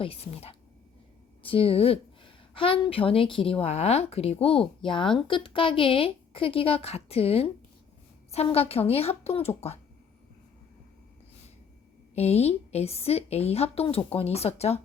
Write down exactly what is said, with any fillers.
있습니다. 즉, 한 변의 길이와 그리고 양 끝각의 크기가 같은 삼각형의 합동 조건 A, S, A 합동 조건이 있었죠.